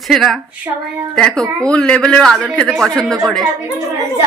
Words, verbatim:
না দেখো কোন লেভেলের আদর খেতে পছন্দ করে।